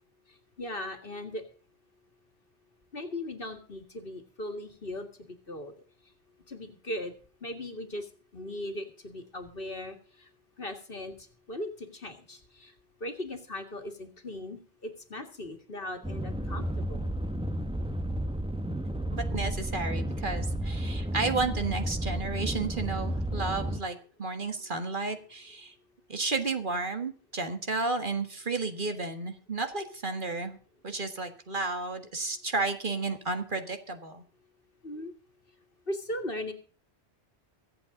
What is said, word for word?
Yeah, and maybe we don't need to be fully healed to be good. To be good, maybe we just need to be aware, present, willing to change. Breaking a cycle isn't clean, it's messy, loud, and uncomfortable. But necessary because I want the next generation to know love like morning sunlight. It should be warm, gentle, and freely given, not like thunder, which is like loud, striking, and unpredictable. Hmm, we're still learning